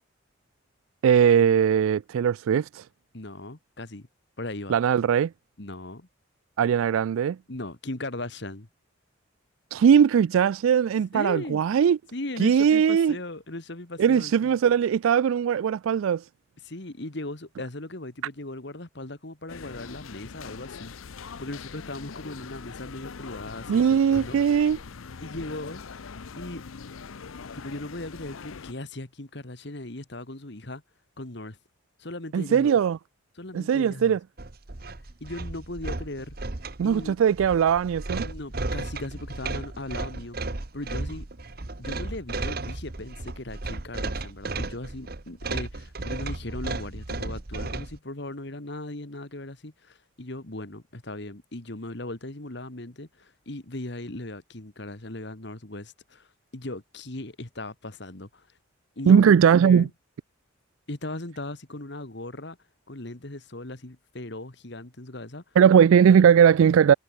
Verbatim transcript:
Eh, Taylor Swift, No, casi. Por ahí va. Lana del Rey, No, Ariana Grande. no. Kim Kardashian. Kim Kardashian en Sí, Paraguay. sí, en el shopping ¿Qué? paseo. En el shopping En el paseo. shopping me Sí, sale- estaba con un gua- guardaespaldas. sí, y llegó, su- eso es lo que voy, tipo, llegó el guardaespaldas como para guardar la mesa o algo así. Porque nosotros estábamos como en una mesa medio privada, así, ¿Qué? tomando. ¿Qué? Y llegó y, tipo, yo no podía creer que, ¿qué hacía Kim Kardashian ahí? Estaba con su hija, con North. Solamente ¿En ellos dos. serio? ¿En Solamente serio? ¿En ellas serio? dos. Y yo no podía creer. ¿No Y escuchaste de qué hablaban y eso? no, pero casi, casi porque estaban al al lado mío. Pero yo así, yo no le vi, yo dije, pensé que era Kim Kardashian, ¿verdad? Yo así, eh, me lo dijeron los guardias, tipo, actuar como si por favor no hubiera nadie, nada que ver así. Y yo, bueno, está bien. Y yo me doy la vuelta disimuladamente y veía ahí, le veía a Kim Kardashian, le veía a Northwest. Y yo, ¿qué estaba pasando? No Kim podía creer. Kardashian. Y estaba sentada así con una gorra, con lentes de sol así feroz, gigante en su cabeza. Pero pudiste identificar que era Kim Kardashian.